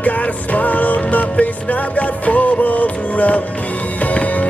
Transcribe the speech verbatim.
Got a smile on my face and I've got four walls around me.